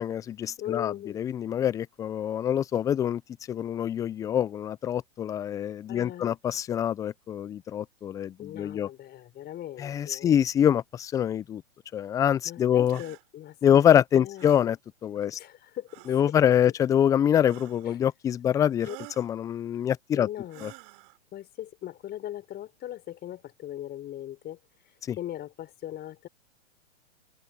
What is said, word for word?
Mh. suggestionabile, quindi magari ecco, non lo so, vedo un tizio con uno yo-yo, con una trottola e divento un Eh. appassionato ecco di trottole e di No yo-yo. vabbè, Eh veramente? sì, sì, io m'appassiono di tutto, cioè anzi Ma sai devo che ma devo sai fare che attenzione a tutto questo. Devo fare sì. cioè devo camminare proprio con gli occhi sbarrati perché insomma non mi attira No, tutto e qualsiasi ma quella della trottola sai che m'hai fatto venire in mente? Sì. Che mi ero appassionata